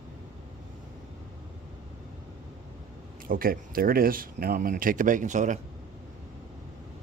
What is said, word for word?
Okay, there it is. Now I'm going to take the baking soda,